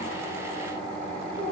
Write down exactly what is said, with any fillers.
(no speech)